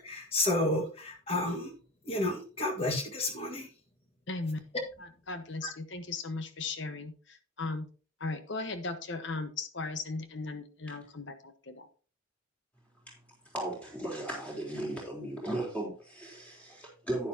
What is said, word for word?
So, um, you know, God bless you this morning. Amen. God, God bless you. Thank you so much for sharing. Um, all right, go ahead, Doctor Um, Squires, and and then and I'll come back after that. Oh my God, I didn't mean to unmute. No. Good morning.